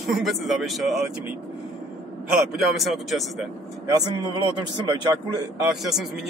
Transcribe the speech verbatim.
Vůbec nezamýšlel, ale tím líp. Hele, podíváme se na to ČSSD. Já jsem mluvil o tom, že jsem lajčák a chtěl jsem zmínit